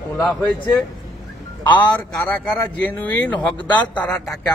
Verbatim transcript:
তোলা হয়েছে আর কারা কারা জেনুইন হকদার তারা টাকা